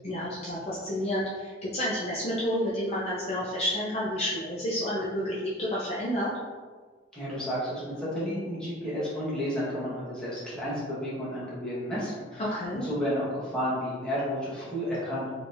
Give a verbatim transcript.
Ja, total faszinierend. Gibt es eigentlich Messmethoden, mit denen man ganz genau feststellen kann, wie schnell sich so ein Gebirge hebt oder verändert? Ja, du sagst es. Mit Satelliten, G P S und Lasern kann man heute selbst kleinste Bewegungen an Gebirgen messen. Okay. Und so werden auch Gefahren wie Erdrutsche früh erkannt.